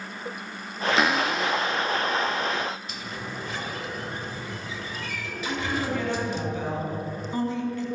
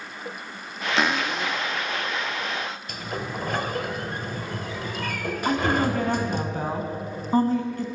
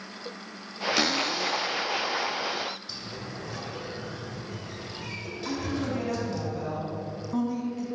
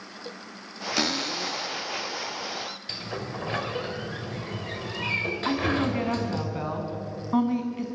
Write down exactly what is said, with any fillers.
I think I'll get up now, Val. Only it